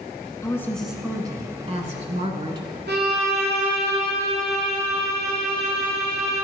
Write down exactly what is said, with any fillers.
How is Missus Thornton? Asked Margaret.